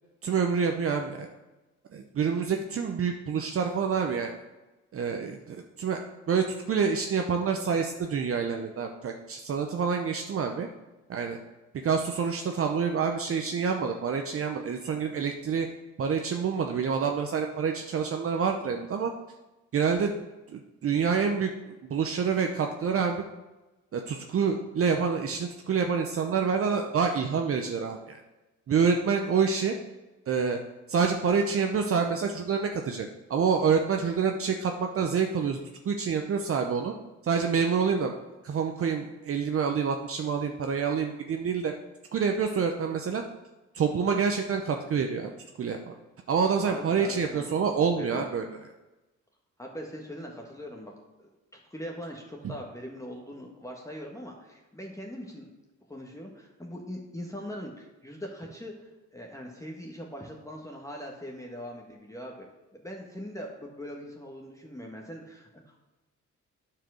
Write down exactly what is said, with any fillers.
tüm ömrü yapıyor abi yani. Günümüzdeki tüm büyük buluşlar falan abi yani. E, tüm böyle tutkuyla işini yapanlar sayesinde dünya ilerledi abi. İşte sanatı falan geçtim abi. Yani Picasso sonuçta tabloyu abi şey için yanmadı, para için yanmadı. Edison gidip elektriği para için bulmadı. Bilim adamları sadece para için çalışanlar vardır elbette ama genelde dünyaya en büyük buluşları ve katkıları abi tutkuyla yapan, işini tutkuyla yapan insanlar verdi, daha ilham vericiler abi yani. Bir öğretmen o işi e, sadece para için yapıyorsa abi mesela çocuklara ne katacak? Ama o öğretmen çocuklara bir şey katmaktan zevk alıyorsa, tutku için yapıyorsa abi onu, sadece memur olayım da kafamı koyayım, ellimi alayım, altmışımı alayım, parayı alayım, gideyim değil de tutkuyla yapıyorsa öğretmen mesela topluma gerçekten katkı veriyor abi tutkuyla yapan. Ama adam sadece para için yapıyorsa ama olmuyor abi böyle. Abi ben senin söylediğine katılıyorum bak. Tutkuyla yapılan iş çok daha verimli olduğunu varsayıyorum ama ben kendim için konuşuyorum. Bu insanların yüzde kaçı yani sevdiği işe başladıktan sonra hala sevmeye devam edebiliyor abi. Ben senin de böyle bir insan olduğunu düşünmüyorum. Yani sen